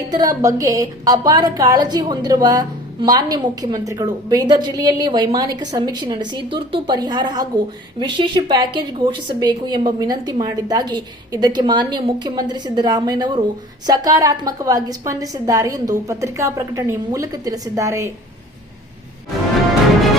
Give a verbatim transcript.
ರೈತರ ಬಗ್ಗೆ ಅಪಾರ ಕಾಳಜಿ ಹೊಂದಿರುವ ಮಾನ್ಯ ಮುಖ್ಯಮಂತ್ರಿಗಳು ಬೀದರ್ ಜಿಲ್ಲೆಯಲ್ಲಿ ವೈಮಾನಿಕ ಸಮೀಕ್ಷೆ ನಡೆಸಿ ತುರ್ತು ಪರಿಹಾರ ಹಾಗೂ ವಿಶೇಷ ಪ್ಯಾಕೇಜ್ ಘೋಷಿಸಬೇಕು ಎಂಬ ವಿನಂತಿ ಮಾಡಿದ್ದಾಗಿ, ಇದಕ್ಕೆ ಮಾನ್ಯ ಮುಖ್ಯಮಂತ್ರಿ ಸಿದ್ದರಾಮಯ್ಯನವರು ಸಕಾರಾತ್ಮಕವಾಗಿ ಸ್ಪಂದಿಸಿದ್ದಾರೆ ಎಂದು ಪತ್ರಿಕಾ ಪ್ರಕಟಣೆ ಮೂಲಕ ತಿಳಿಸಿದ್ದಾರೆ.